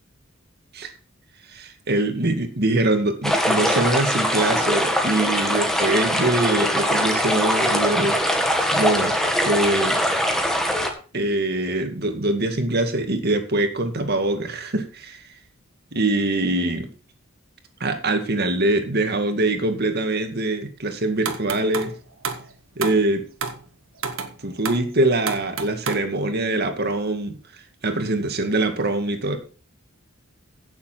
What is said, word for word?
El- di- dijeron "Do- dos semanas sin clase y después de ese fin de semana, bueno, no, eh, eh, do- dos días sin clase y, y después con tapabocas. Y a- al final de- dejamos de ir completamente, clases virtuales. Eh, Tú tuviste la, la ceremonia de la prom, la presentación de la prom y todo.